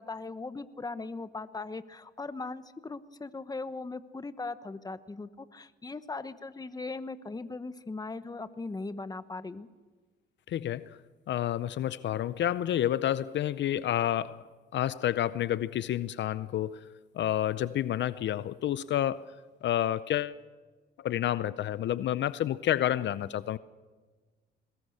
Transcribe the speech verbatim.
है वो भी पूरा नहीं हो पाता है और मानसिक रूप से जो है वो मैं पूरी तरह थक जाती हूँ। तो ये सारी जो चीज़ें हैं मैं कहीं पे भी सीमाएँ जो है अपनी नहीं बना पा रही हूँ। ठीक है। अ, मैं समझ पा रहा हूँ। क्या आप मुझे ये बता सकते हैं कि अ, आज तक आपने कभी किसी इंसान को अ, जब भी मना किया हो तो उसका अ, क्या परिणाम रहता है? मतलब मैं मैं आपसे मुख्य कारण जानना चाहता हूँ।